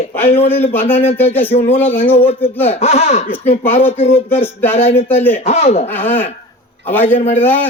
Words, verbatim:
ಅಲ್ಲಿ ನೋಡಿಲಿ ಬಂದಾನೆ ಅಂತ ಹೇಳ್ಕ ಶಿವ್ ನೂಲದ್ ಹಂಗ ಓದ್ತಿದ್ಲ ವಿಷ್ಣು ಪಾರ್ವತಿ ರೂಪದ ದಾರಾಯಣ ತಲ್ಲಿ. ಹೌದು. ಅವಾಗ ಏನ್ ಮಾಡಿದ